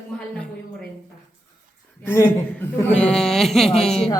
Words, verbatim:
Mahal na po yung renta.